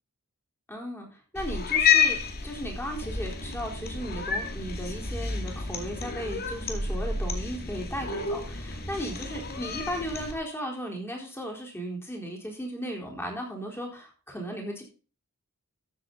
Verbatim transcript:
嗯，那你就是就是你刚刚其实也知道，其实你的东你的一些你的口味在被就是所谓的抖音给带着走。那你就是你一般就刚开始刷的时候，你应该是搜的是属于你自己的一些兴趣内容吧？那很多时候可能你会去